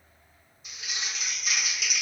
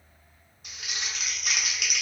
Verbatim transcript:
(no speech)